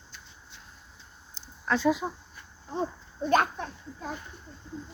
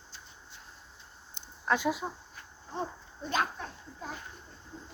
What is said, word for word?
আসো আসো